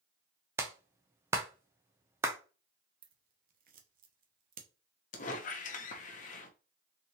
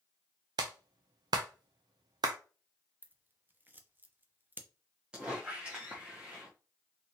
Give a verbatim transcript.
(no speech)